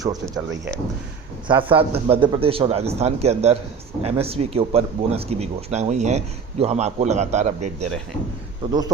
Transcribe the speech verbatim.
शोर से चल रही है। साथ साथ मध्य प्रदेश और राजस्थान के अंदर एमएसपी के ऊपर बोनस की भी घोषणाएं हुई हैं, जो हम आपको लगातार अपडेट दे रहे हैं। तो दोस्तों